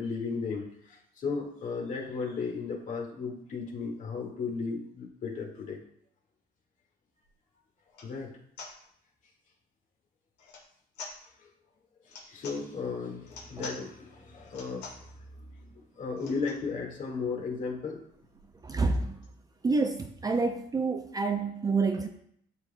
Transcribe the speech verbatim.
living them. So uh, that one day in the past would teach me how to live better today. Right. So uh, that uh, uh, would you like to add some more example? Yes, I like to add more examples.